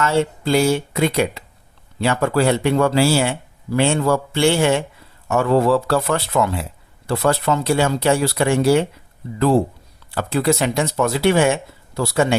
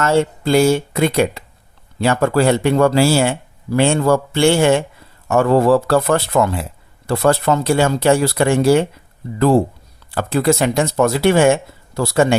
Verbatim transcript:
I play cricket. यहाँ पर कोई हेल्पिंग वर्ब नहीं है, मेन वर्ब प्ले है और वो वर्ब का फर्स्ट फॉर्म है। तो फर्स्ट फॉर्म के लिए हम क्या यूज़ करेंगे, डू। अब क्योंकि सेंटेंस पॉजिटिव है तो उसका